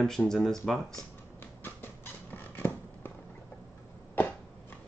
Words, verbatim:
dimensions in this box.